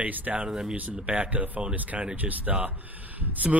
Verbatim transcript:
face down and I'm using the back of the phone is kind of just uh, smooth.